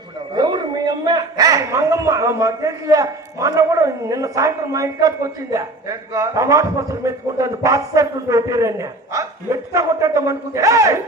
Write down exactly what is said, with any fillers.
ఎవరు మీ అమ్మ మంగమ్మ తెలుసులే మొన్న కూడా నిన్న సాయంత్రం మా ఇంటికాడికి వచ్చిందా టమాటా పసరు మెచ్చుకుంటుంది పాత సరుకులు కొట్టారని ఎట్లా కొట్టేద్దాం అనుకుంటే